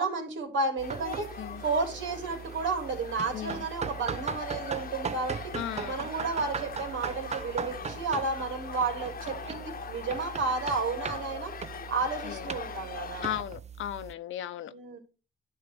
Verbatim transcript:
మంచి ఉపాయం, ఎందుకంటే ఫోర్స్ చేసినట్టు కూడా ఉండదు, న్యాచురల్ గానే ఒక బంధం అనేది ఉంటుంది కాబట్టి మనం కూడా వాళ్ళు చెప్పే మాటలకి విలువిచ్చి అలా మనం వాళ్ళ చెప్పింది నిజమా కాదా అవునా అని అయినా ఆలోచిస్తూ ఉంటాం కదా. అవును. అవునండి. అవును.